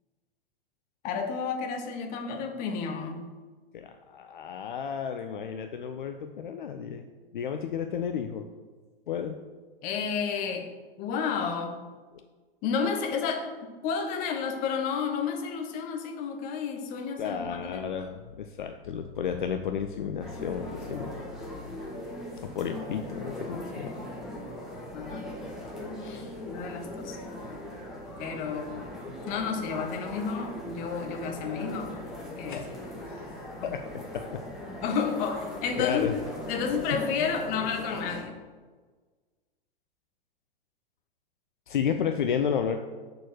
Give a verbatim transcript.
Ahora tú me vas a querer hacer yo cambiar de opinión. Claro, imagínate no poder tocar a nadie. Dígame si quieres tener hijos. Puede. Eh, wow. No me hace, o sea, puedo tenerlos, pero no, no me hace ilusión así como que, ay, sueño ser mamá tener hijos. Claro, exacto. Los podría tener por inseminación, así, o por in vitro, no sé cómo se llama. Ok, una de las dos. Pero, no, no, si yo voy a tener un hijo, yo, yo voy a ser mi hijo. Que- Entonces, Claro. entonces prefiero no hablar con nadie. ¿Sigues prefiriendo no hablar